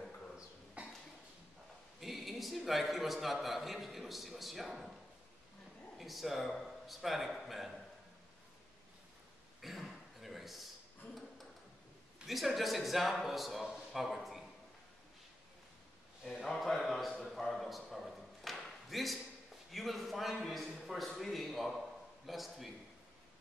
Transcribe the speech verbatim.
He, he seemed like he was not, uh, he, he, was, he was young. He's a Hispanic man. Anyways, these are just examples of poverty. And our title now is the paradox of poverty. This, you will find this in the first reading of last week.